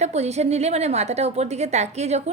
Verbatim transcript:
একটা পজিশন নিলে মানে মাথাটা ওপর দিকে তাকিয়ে যখন